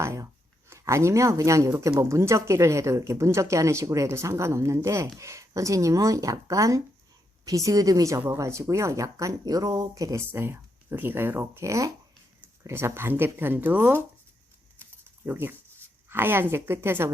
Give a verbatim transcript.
좋아요. 아니면 그냥 이렇게 뭐 문적기를 해도 이렇게 문적기 하는 식으로 해도 상관없는데 선생님은 약간 비스듬히 접어가지고요. 약간 요렇게 됐어요. 여기가 요렇게. 그래서 반대편도 여기 하얀색 끝에서